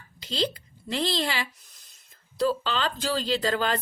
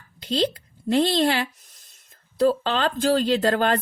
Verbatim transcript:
ठीक नहीं है। तो आप जो ये दरवाजे